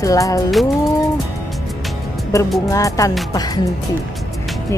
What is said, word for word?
selalu berbunga tanpa henti.